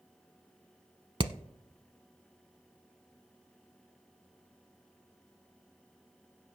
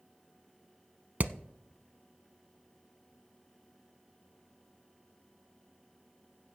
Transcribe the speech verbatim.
(no speech)